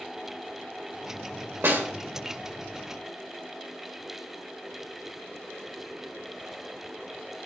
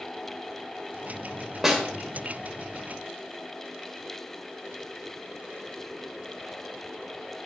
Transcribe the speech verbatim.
(no speech)